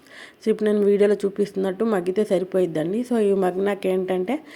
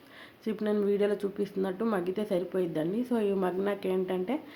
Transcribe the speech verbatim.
So ఇప్పుడు నేను వీడియోలో చూపిస్తున్నట్టు మగ్గితే సరిపోయిద్దండి. సో ఇవి మగ్గినాక ఏంటంటే